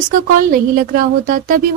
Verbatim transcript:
उसका कॉल नहीं लग रहा होता। तभी